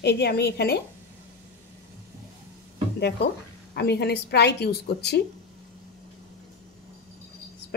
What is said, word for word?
এই যে আমি এখানে দেখো আমি এখানে স্প্রাইট ইউজ করছি।